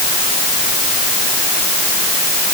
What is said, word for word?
(no speech)